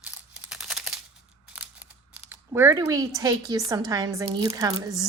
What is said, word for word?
Where do we take you sometimes and you come